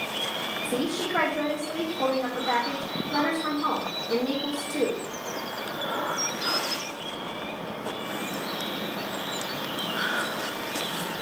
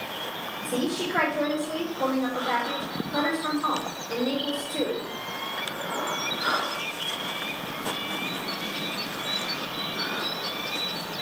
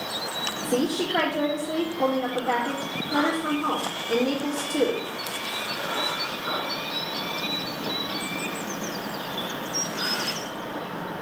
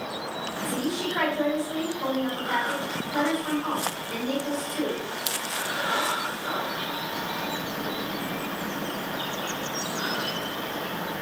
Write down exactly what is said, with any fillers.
See, she cried joyously, holding up a basket. Mother's come home, and Nikki's too.